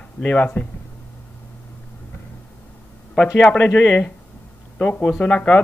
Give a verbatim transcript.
લેવાશે। પછી આપણે જોઈએ તો કોષોના કદ